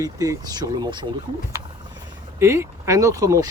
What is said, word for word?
sur le manchon de cou et un autre manchon